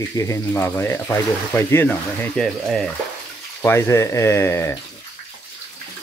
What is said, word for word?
cái hình mà phải phải phải chiên nào phải che phải phải